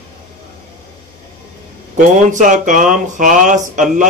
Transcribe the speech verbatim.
कौन सा काम खास अल्लाह